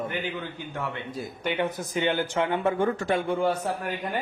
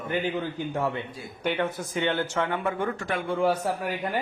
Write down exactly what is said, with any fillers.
Rally গরু কিনতে হবে। জি, তো এটা হচ্ছে সিরিয়ালের ছয় নাম্বার গরু। টোটাল গরু আছে আপনার এখানে